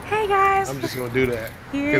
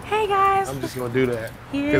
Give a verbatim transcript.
Hey guys. I'm just gonna do that. Here